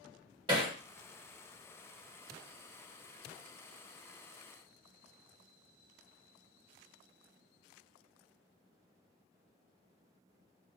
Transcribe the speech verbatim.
(no speech)